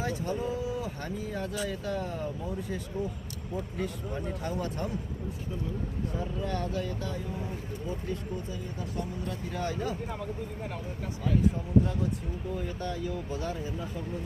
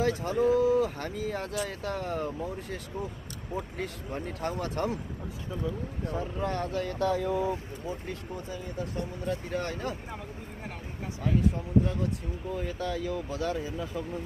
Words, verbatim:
Hello, हामी आज यता मौरिसियसको पोर्ट लिस भन्ने ठाउँमा छौँ सर। र आज यता यो पोर्ट लिसको चाहिँ यता समुद्रतिर होइन, अनि समुद्रको छेउको यता यो बजार हेर्न सक्नु।